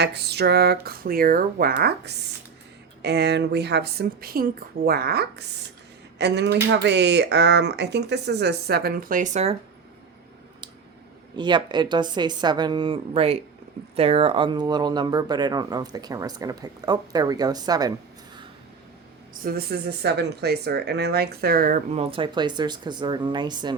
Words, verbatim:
extra clear wax, and we have some pink wax, and then we have a, um, I think this is a seven placer. Yep, it does say seven right there on the little number, but I don't know if the camera's going to pick, oh, there we go, seven. So this is a seven placer, and I like their multi-placers because they're nice and